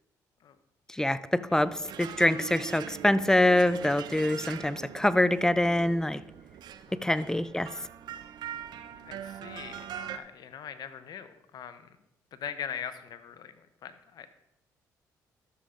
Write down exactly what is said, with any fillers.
Yeah, the clubs, the drinks are so expensive, they'll do sometimes a cover to get in, like, it can be, yes. I see. I, you know, I never knew. Um, but then again, I also never really like, went. I